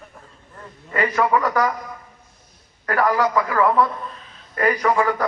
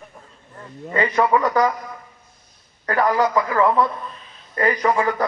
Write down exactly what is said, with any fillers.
এই সফলতা এটা আল্লাহ পাকের রহমত। এই সফলতা